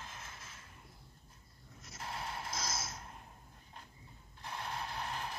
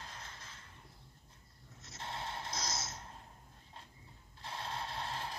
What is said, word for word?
(no speech)